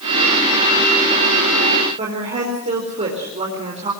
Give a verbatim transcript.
But her head still twitched, blinking her top.